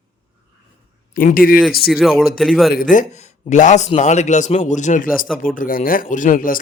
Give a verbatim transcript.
Interior exterior அவ்வளோ தெளிவாக இருக்குது. கிளாஸ் நாலு கிளாஸுமே ஒரிஜினல் கிளாஸ் தான் போட்டிருக்காங்க. Original class